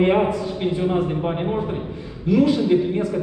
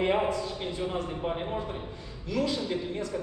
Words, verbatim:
Ați pensionați din banii noștri, nu își îndeplinesc